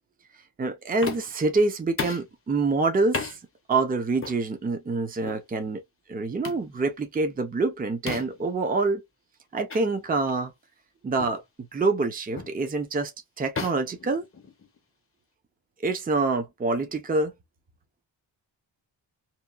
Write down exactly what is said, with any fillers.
Uh, As the cities become models, other regions uh, can, uh, you know, replicate the blueprint. And overall, I think uh, the global shift isn't just technological; it's uh, political.